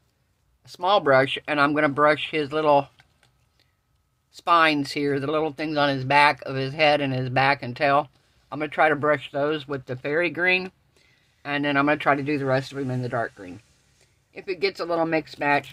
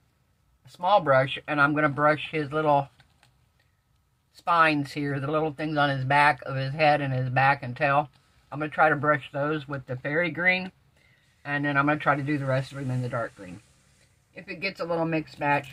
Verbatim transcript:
a small brush, and I'm going to brush his little spines here, the little things on his back of his head and his back and tail. I'm going to try to brush those with the fairy green, and then I'm going to try to do the rest of them in the dark green. If it gets a little mixed match,